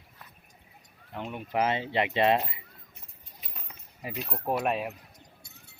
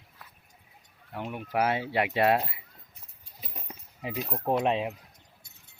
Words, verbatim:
น้องลุงฟ้าอยากจะให้พี่โกโก้ไล่ครับ